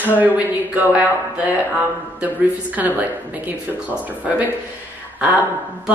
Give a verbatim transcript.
So when you go out there, um, the roof is kind of like making you feel claustrophobic. Um, but